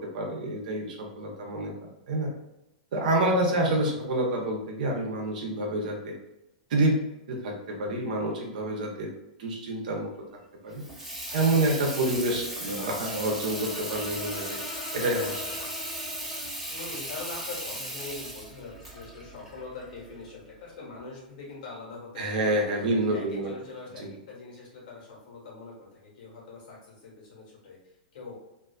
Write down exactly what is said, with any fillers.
পারি। এটাই সফলতা মনে করে, তাই না? তো আমার কাছে আসলে সফলতা বলতে কি আমি মানসিকভাবে যাতে তৃপ্তিতে থাকতে পারি, মানসিকভাবে যাতে দুশ্চিন্তা মুক্ত থাকতে পারি, এমন একটা পরিবেশ আ অর্জন করতে পারলে মনে হয় এটাই আমার সফলতা। হুম, কারণ আপনার কথা শুনেই বোঝা যাচ্ছে যে আসলে সফলতার ডেফিনিশন টা আসলে মানুষ ভেদে কিন্তু আলাদা হতে পারে। হ্যাঁ, হ্যাঁ, ভিন্ন, ভিন্ন। একেকজনের জন্য আসলে জি। একেকটা জিনিস আসলে তারা সফলতা মনে করে থাকে। কেউ হয়তোবা সাকসেস এর পেছনে ছুটে, কেউ